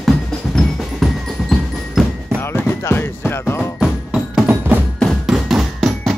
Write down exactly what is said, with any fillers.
Alors le guitariste, il attend.